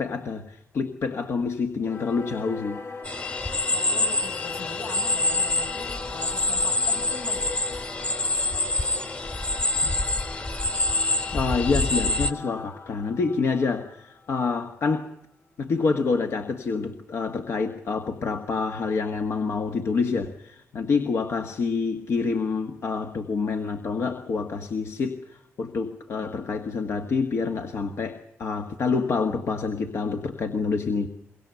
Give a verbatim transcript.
ada clickbait atau misleading yang terlalu jauh sih. Ah iya sih, harusnya sesuai fakta. Nanti gini aja, uh, kan nanti gua juga udah catet sih untuk uh, terkait uh, beberapa hal yang emang mau ditulis ya. Nanti gua kasih kirim uh, dokumen atau enggak gua kasih sheet untuk uh, terkait tulisan tadi biar nggak sampai uh, kita lupa untuk bahasan kita untuk terkait menulis ini.